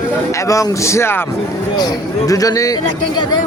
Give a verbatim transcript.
এবং শ্যাম দুজনেই